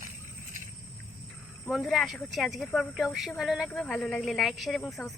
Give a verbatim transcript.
বন্ধুরা আশা করছি আজকের পর্বটি অবশ্যই ভালো লাগবে। ভালো লাগলে লাইক শেয়ার এবং সাবস্ক্রাইব